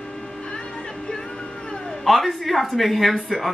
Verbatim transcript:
Obviously you have to make him sit on